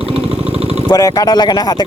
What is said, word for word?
পরে কাটা লাগে না, হাতে